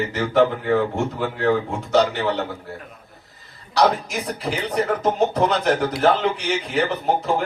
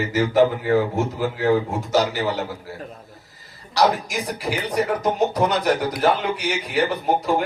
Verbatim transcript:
देवता बन गए, भूत बन गए, भूत उतारने वाला बन गए। अब इस खेल से अगर तुम मुक्त होना चाहते हो तो जान लो कि एक ही है, बस मुक्त हो गए।